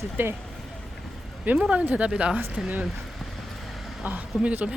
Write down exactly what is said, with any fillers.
때 외모라는 대답이 나왔을 때는 아 고민을 좀